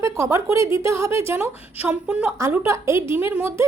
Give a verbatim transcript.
cover করে দিতে হবে যেন সম্পূর্ণ আলুটা এই ডিমের মধ্যে